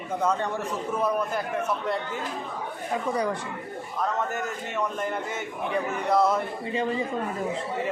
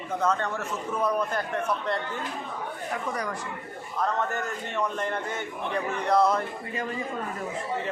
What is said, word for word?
দাদা হাটে আমাদের শুক্রবার বসে একটা সপ্তাহে একদিন। আর কোথায় বসে? আর আমাদের এমনি অনলাইন আছে, মিডিয়া বুঝে যাওয়া হয়। মিডিয়া বুঝে কোন বসে?